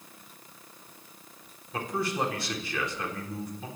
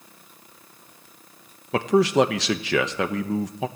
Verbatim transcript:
But first let me suggest that we move